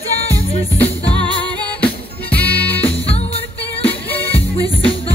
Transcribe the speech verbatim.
dance with somebody. I wanna feel the heat with somebody.